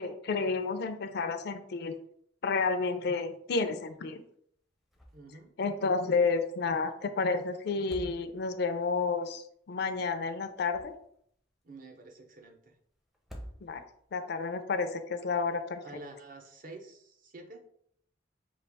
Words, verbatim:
creemos empezar a sentir realmente tiene sentido. Entonces, nada, ¿te parece si nos vemos mañana en la tarde? Me parece excelente. Vale, la tarde me parece que es la hora perfecta. ¿A las seis, siete?